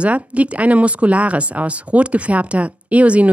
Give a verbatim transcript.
liegt eine Muscularis aus rot gefärbter Eosinophilen